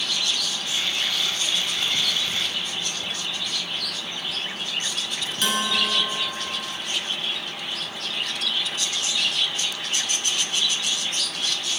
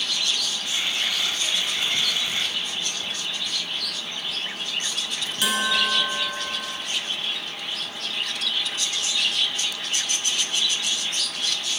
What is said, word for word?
(no speech)